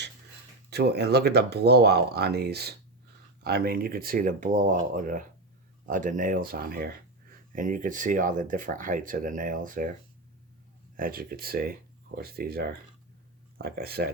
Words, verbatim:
to, and look at the blowout on these. I mean, you could see the blowout of the of the nails on here, and you could see all the different heights of the nails there, as you could see. Of course, these are, like I said,